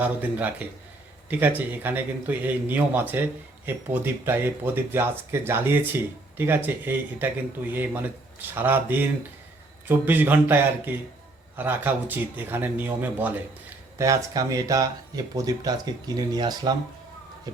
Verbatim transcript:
বারো দিন রাখে। ঠিক আছে, এখানে কিন্তু এই নিয়ম আছে। এই প্রদীপটা, এই প্রদীপ যে আজকে জ্বালিয়েছি, ঠিক আছে, এই এটা কিন্তু এই মানে সারা দিন চব্বিশ ঘন্টায় আর কি রাখা উচিত, এখানে নিয়মে বলে। তাই আজকে আমি এটা এই প্রদীপটা আজকে কিনে নিয়ে আসলাম।